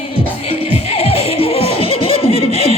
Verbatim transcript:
(no speech)